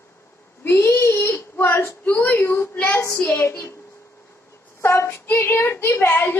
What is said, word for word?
V equals to U plus A D. Substitute the value